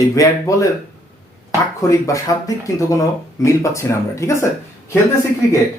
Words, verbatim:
এই ব্যাট বলের আক্ষরিক বা শাব্দিক কিন্তু কোনো মিল পাচ্ছি না আমরা, ঠিক আছে? খেলতেছি ক্রিকেট,